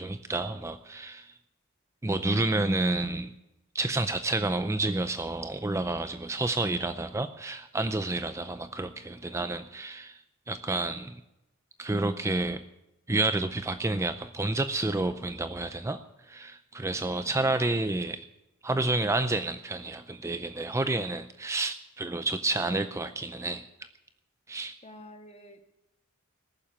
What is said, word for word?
좀 있다. 막 뭐 누르면은 책상 자체가 막 움직여서 올라가가지고 서서 일하다가 앉아서 일하다가 막 그렇게. 근데 나는 약간 그렇게 위아래 높이 바뀌는 게 약간 번잡스러워 보인다고 해야 되나? 그래서 차라리 하루 종일 앉아 있는 편이야. 근데 이게 내 허리에는 별로 좋지 않을 것 같기는 해. Yani